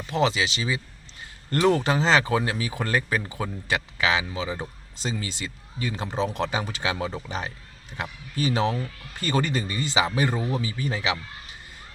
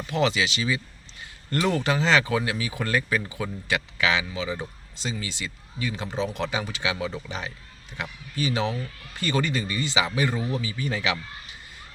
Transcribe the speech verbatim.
พ่อเสียชีวิตลูกทั้งห้าคนเนี่ยมีคนเล็กเป็นคนจัดการมรดกซึ่งมีสิทธิ์ยื่นคำร้องขอตั้งผู้จัดการมรดกได้นะครับพี่น้องพี่คนที่หนึ่งถึงที่สามไม่รู้ว่ามีพินัยกรรม